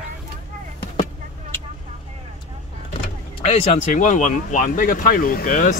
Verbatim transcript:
哎，想请问往往那个太鲁阁